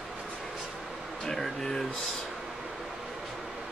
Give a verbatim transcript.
There it is.